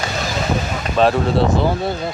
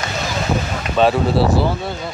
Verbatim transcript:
Barulho das ondas, né?